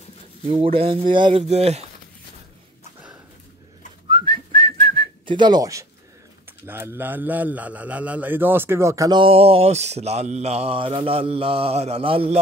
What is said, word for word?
Jorden vi ärvde. Titta Lars. La la la la la la la. Idag ska vi ha kalas. La la la la la la la.